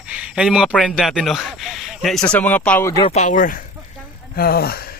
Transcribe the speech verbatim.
Yan yung mga friend natin, no? Yan, isa sa mga power, girl power. Uh,